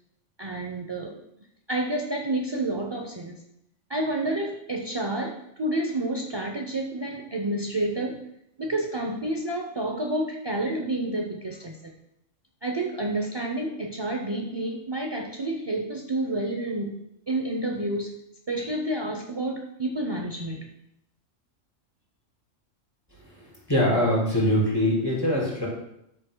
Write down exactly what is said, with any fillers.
And uh, I guess that makes a lot of sense. I wonder if H R today is more strategic than administrative because companies now talk about talent being their biggest asset. I think understanding H R deeply might actually help us do well in, in interviews, especially if they ask about people management. Yeah, absolutely. H R has